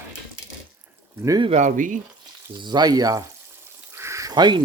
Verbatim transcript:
Nu will we Zaya shine.